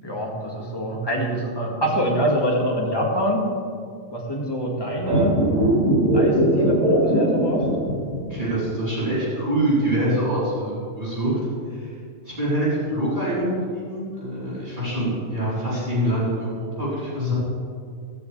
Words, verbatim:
Ja, das ist so einiges. Äh, ach so, also war ich auch noch in Japan. Was sind so deine Reiseziele, wo du bisher so warst? Okay, das ist doch schon echt cool, diverse Orte besucht. Ich bin relativ lokal hängen geblieben. Äh, ich war schon ja fast in jedem Land in Europa, würde ich mal sagen.